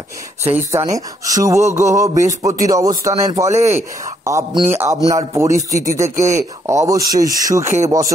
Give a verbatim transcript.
সেই স্থানে শুভ গ্রহ বৃহস্পতির অবস্থানের ফলে আপনি আপনার পরিস্থিতি থেকে অবশ্যই সুখে বসবাস